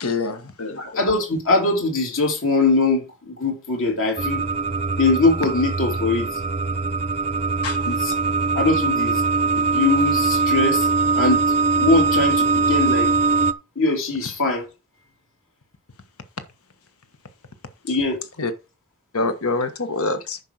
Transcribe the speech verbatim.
Yeah. Adulthood, adulthood is just one long group project. I feel there is no coordinator for it. It's, adulthood is abuse, stress, and one trying to pretend like he or she is fine. Again, Yeah, you're, you're right about that.